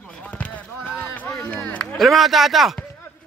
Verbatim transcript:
Ele vai matar, tá?